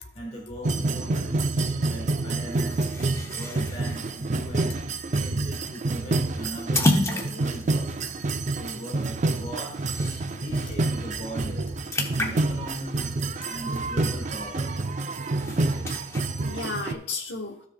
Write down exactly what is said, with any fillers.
and the goal we want to reach like I M F, World Bank, U N, is to prevent another world war, a world war, peace in the borders, and economic and the global power. Yeah, it's true.